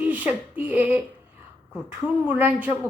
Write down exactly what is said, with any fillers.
ती शक्ती आहे कुठून मुलांच्या